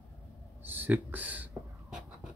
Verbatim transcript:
six